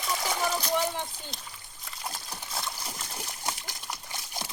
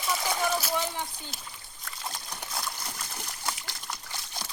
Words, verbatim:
কত বড় বোয়াল মাছি।